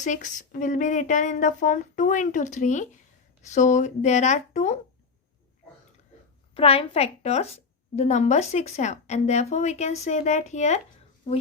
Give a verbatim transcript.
six will be written in the form two into three. So there are two prime factors the number six have, and therefore we can say that here